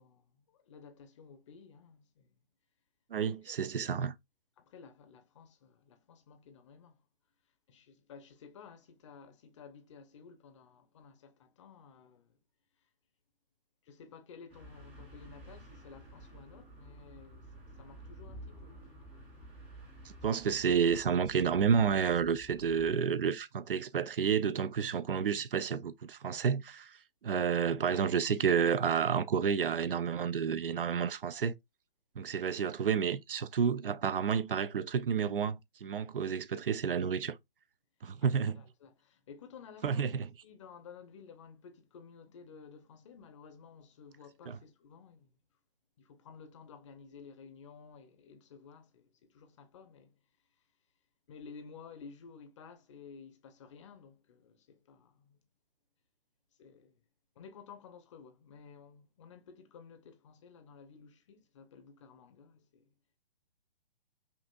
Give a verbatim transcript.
l'adaptation au pays, hein, c'est Ah oui, c'est c'est ça, ouais. après la la France, heu, la France manque énormément. Je sais pas je sais pas, hein, si tu as si tu habité à Séoul pendant pendant un certain temps, heu, je sais pas quel est ton ton pays natal, si c'est la France ou un autre, mais ça ça manque toujours un petit peu. Je pense que c'est ça manque énormément, ouais, heu, le fait de le f quand tu es expatrié, d'autant plus en Colombie, je sais pas s'il y a beaucoup de Français. Heu, par exemple, je sais qu'à en Corée, il y a énormément de il y a énormément de Français, donc c'est facile à trouver, mais surtout, apparemment, il paraît que le truc numéro un qui manque aux expatriés, c'est la nourriture. Ouais, c'est ça, c'est ça. Écoute, on a la chance Ouais, ici dans, dans notre ville d'avoir une petite communauté de, de Français. Malheureusement, on se voit pas super. assez souvent. Il faut prendre le temps d'organiser les réunions et, et de se voir. C'est c'est toujours sympa, mais, mais les mois et les jours, ils passent et il se passe rien. Donc, euh, c'est pas. C'est... On est content quand on se revoit. Mais on, on a une petite communauté de Français là dans la ville où je suis. Ça s'appelle Bucaramanga. C'est